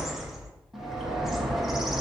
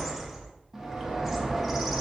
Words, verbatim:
(no speech)